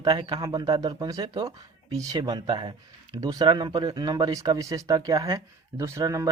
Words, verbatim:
है, कहाँ बनता है दर्पण से, तो पीछे बनता है। दूसरा नंबर नंबर इसका विशेषता क्या है, दूसरा नंबर